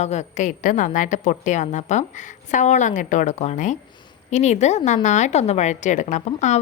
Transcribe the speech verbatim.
ഒക്കെ ഇട്ട് നന്നായിട്ട് പൊട്ടി വന്നപ്പം സവോള അങ്ങ് ഇട്ട് കൊടുക്കുവാണേ. ഇനി ഇത് നന്നായിട്ടൊന്ന് വഴറ്റിയെടുക്കണം. അപ്പം